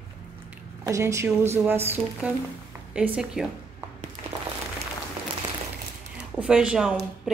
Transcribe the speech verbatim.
A gente usa o açúcar, esse aqui, ó. O feijão